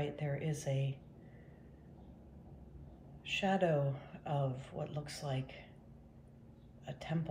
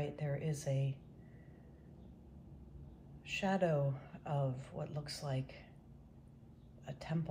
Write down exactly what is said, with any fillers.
There is a shadow of what looks like a temple.